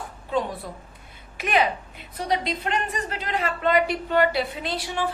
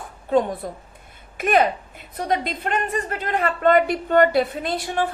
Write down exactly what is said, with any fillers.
chromosome. Clear? So the differences between haploid, diploid, definition of